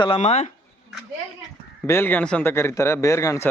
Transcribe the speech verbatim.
ಫಲಮ್ಮ ಬೇಲ್ಗೆಣಸು ಅಂತ ಕರೀತಾರೆ. ಬೇರ್ಗೆಣಸು